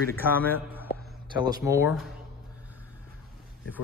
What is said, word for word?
Read a comment, tell us more.